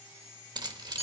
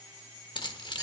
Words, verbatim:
(no speech)